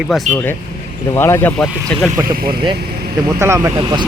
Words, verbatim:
Bypass road இது வாலாஜாபாத் செங்கல்பட்டு போகிறது. இது முத்தலாம்பேட்டை பஸ்